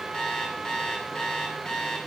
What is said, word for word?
(no speech)